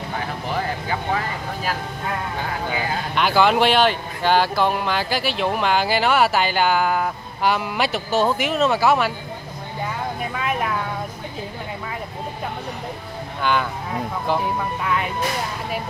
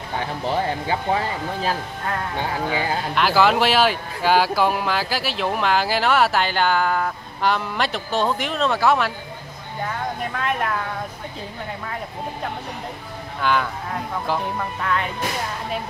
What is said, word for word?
Tại hôm bữa em gấp quá em nói nhanh. À, đó, anh, à. Anh à còn anh Quy ơi, à, còn mà cái cái vụ mà nghe nói Tài là à, mấy chục tô hủ tiếu nữa mà có không anh? Dạ ngày mai là cái chuyện là ngày mai là của Bích Trâm với Linh đi. À, à còn, còn cái chuyện bằng Tài với anh em